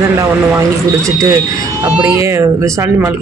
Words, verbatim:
ஒன்று வாங்கி குடிச்சிட்டு அப்படியே விசால் மால்